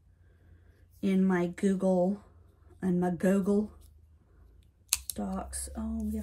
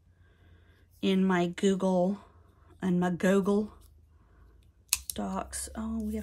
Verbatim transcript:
in my Google and my Google Docs. Oh, we have